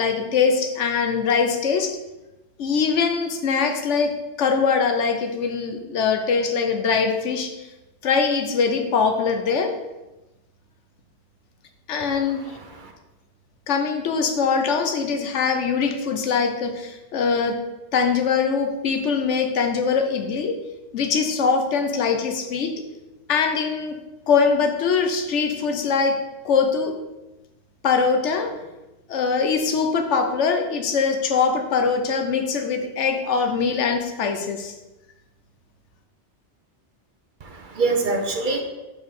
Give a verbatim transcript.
like taste and rice taste. Even snacks like karwada, like it will uh, taste like a dried fish fry, it's very popular there. And coming to small towns, it is have unique foods like uh, Tanjavaru. People make Tanjavaru idli, which is soft and slightly sweet. And in Coimbatore, street foods like Kotu parota uh, is super popular. It's a chopped parota mixed with egg or meal and spices. Yes, actually.